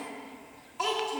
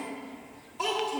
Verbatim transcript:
eight,